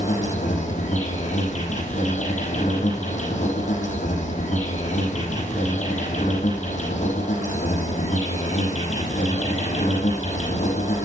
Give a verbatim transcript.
(no speech)